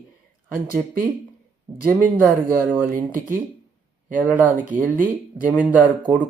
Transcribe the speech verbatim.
అని చెప్పి జమీందారు గారు వాళ్ళ ఇంటికి వెళ్ళడానికి వెళ్ళి జమీందారు కొడుకు